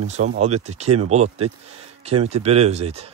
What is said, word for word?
сом албетте кеми болот дейт. Кемити беребиз дейт.